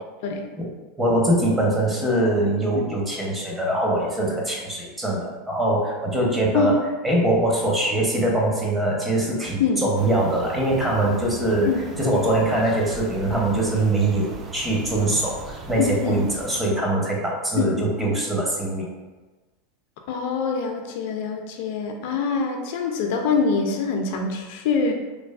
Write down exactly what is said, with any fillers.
对，我我自己本身是有有潜水的，然后我也是有这个潜水证的，然后我就觉得，嗯哎，我我所学习的东西呢，其实是挺嗯重要的啦，因为他们就是嗯就是我昨天看那些视频呢，他们就是没有去遵守那些规嗯则，所以他们才导致就嗯。丢失了性命。哦，了解了解啊，这样子的话，你也是很常去